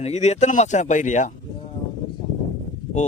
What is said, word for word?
இது எத்தனை மாசம் பயிரியா? ஓ,